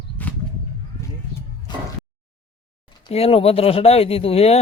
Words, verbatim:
પેલું પત્ર ચડાવી દીધું છે.